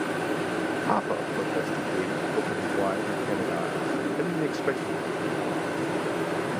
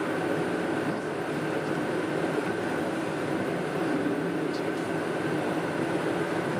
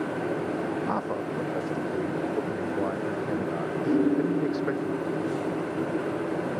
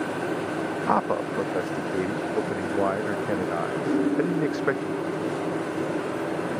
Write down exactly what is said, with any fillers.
Papa protested Kate, opening wide her candid eyes. I didn't expect you.